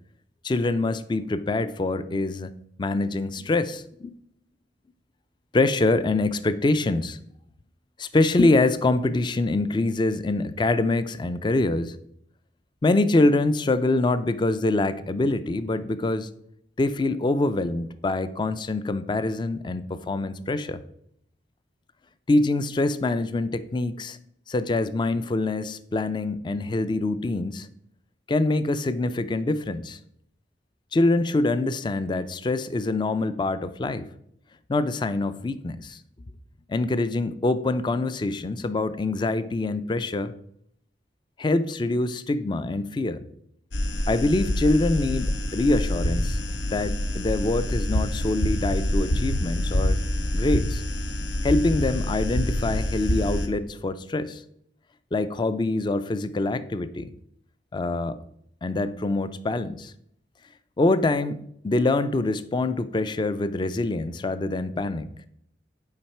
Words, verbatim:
children must be prepared for is managing stress, pressure, and expectations, especially as competition increases in academics and careers. Many children struggle not because they lack ability, but because they feel overwhelmed by constant comparison and performance pressure. Teaching stress management techniques such as mindfulness, planning, and healthy routines can make a significant difference. Children should understand that stress is a normal part of life, not a sign of weakness. Encouraging open conversations about anxiety and pressure helps reduce stigma and fear. I believe children need reassurance that their worth is not solely tied to achievements or grades, helping them identify healthy outlets for stress, like hobbies or physical activity, uh, and that promotes balance. Over time, they learn to respond to pressure with resilience rather than panic.